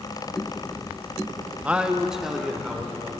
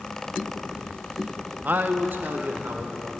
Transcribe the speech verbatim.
I will tell you how it works.